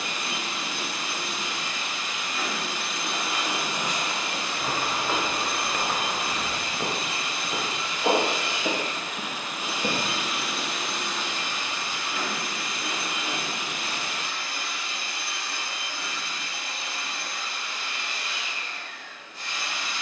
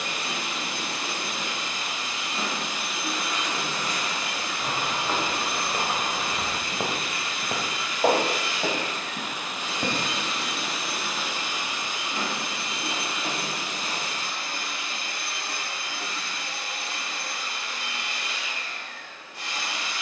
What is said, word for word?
(no speech)